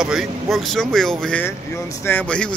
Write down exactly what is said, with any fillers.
He worked somewhere over here, you understand? But he was